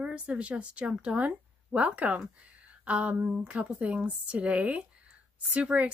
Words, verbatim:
Have just jumped on. Welcome. Um, couple things today. Super excited.